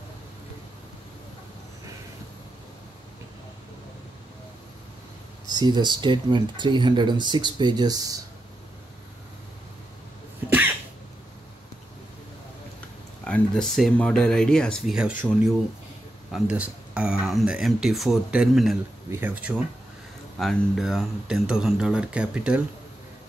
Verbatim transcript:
See the statement, three hundred six pages. And the same order I D as we have shown you on this uh, on the M T four terminal we have shown, and uh, ten thousand dollar capital,